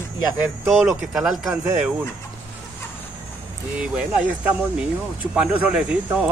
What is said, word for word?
y hacer todo lo que está al alcance de uno. Y bueno, ahí estamos, mijo, chupando solecito.